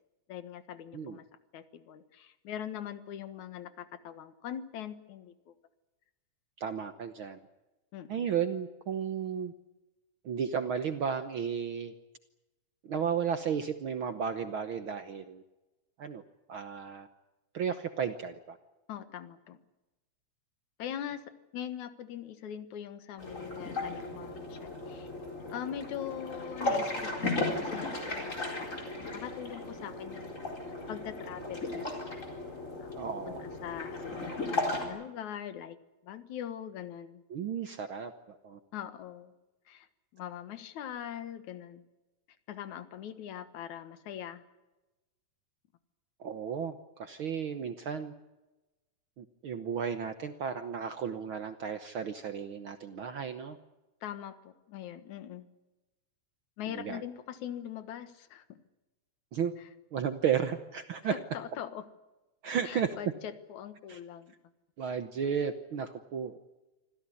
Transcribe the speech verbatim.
dahil nga sabi niyo po Hmm. mas accessible. Meron naman po yung mga nakakatawang content, hindi po ba? Tama ka diyan. Mm. Ayun, kung hindi ka malibang, eh, nawawala sa isip mo yung mga bagay-bagay dahil ano, ah, preoccupied ka, 'di ba? Oo, tama po. Kaya nga sa ngayon nga po din isa din po yung sa meron nga tayong mga mission. Ah, medyo naisip ko po din kasi nakakatulong po sa'kin yung pagta-travel po. Ah, Oo. pagpupunta sa maliliit na lugar like Baguio, gano'n. Hmm, sarap, oo. Oo, mamamasyal, gano'n. Kasama ang pamilya para masaya. Oo, kasi minsan yung buhay natin parang nakakulong na lang tayo sa sari-sarili nating bahay 'no? Tama po, ngayon, mm. Mahirap na Yan. din po kasing lumabas. Hmm, walang pera. Totoo. Budget po ang kulang. Budget, naku po.